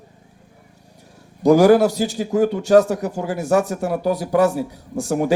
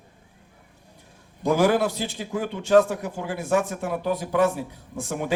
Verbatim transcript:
Благодаря на всички, които участваха в организацията на този празник на самодействие.